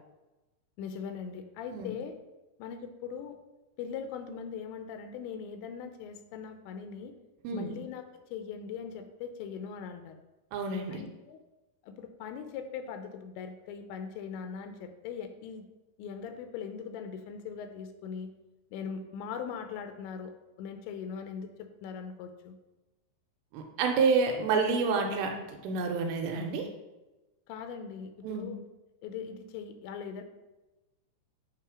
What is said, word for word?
నిజమేనండి. అయితే హ్మ్. మనకిప్పుడు పిల్లలు కొంతమంది ఏమంటారంటే, నేనేదన్నా చేస్తున్న పనిని హ్మ్. మళ్ళీ నాకు చెయ్యండి అని చెప్తే చెయ్యను అని అంటారు. అవునండి. అయితే ఇప్పుడు పని చెప్పే పద్ధతి ఇప్పుడు డైరెక్ట్‌గా ఈ పని చెయ్యి నాన్న అని చెప్తే య ఈ యంగర్ పీపుల్ ఎందుకు దాన్ని డిఫెన్సివ్‌గా తీసుకొని, నేను మారు మాట్లాడుతున్నారు, నేను చెయ్యను అని ఎందుకు చెప్తున్నారనుకోవచ్చు? హ్మ్. అంటే మళ్ళీ మాట్లాడుతున్నారు అనేదా అండి? కాదండి. ఇప్పుడు హ్మ్. ఇది ఇది చెయ్యి ఆళ్ళేదన్